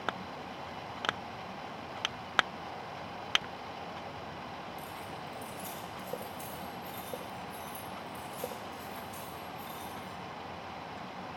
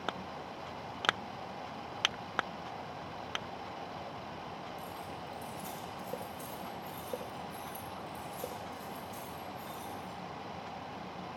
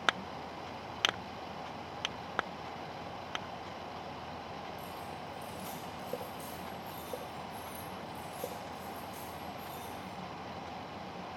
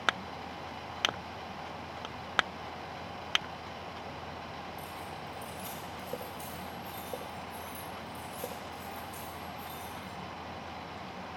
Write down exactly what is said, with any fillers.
(no speech)